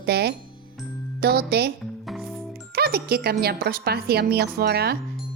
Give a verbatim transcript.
Τότε, τότε, κάντε και καμιά προσπάθεια μία φορά